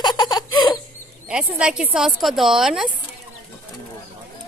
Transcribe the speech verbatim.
Essas daqui são as codornas.